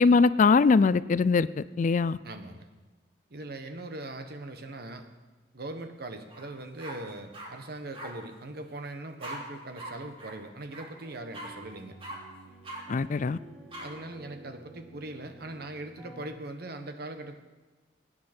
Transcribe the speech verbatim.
முக்கியமான காரணம் அதுக்கு இருந்திருக்கு இல்லையா? ஆமாங்க. இதில இன்னொரு ஆச்சரியமான விஷயம்னா, கவர்மெண்ட் காலேஜ் அதாவது வந்து அரசாங்க கல்லூரி. அங்க போனீங்கன்னா படிப்புக்கான செலவு குறைவு. ஆனா இத பத்தி யாரும் என்ட்ட சொல்லலீங்க. அடடா! அதனால எனக்கு அத பத்தி புரியல. ஆனா நான் எடுத்துட்ட படிப்பு வந்து அந்த காலகட்டத்